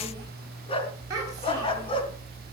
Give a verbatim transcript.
Action.